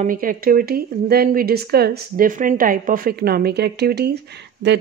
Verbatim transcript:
economic activity. Then we discuss different type of economic activities, that